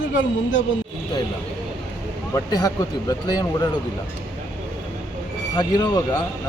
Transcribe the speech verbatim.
ಮುಂದೆ ಬಂದು ಅಂತ ಇಲ್ಲ, ಬಟ್ಟೆ ಹಾಕೋತೀವಿ, ಬೆತ್ತಲೆ ಏನು ಓಡಾಡೋದಿಲ್ಲ. ಹಾಗಿರೋವಾಗ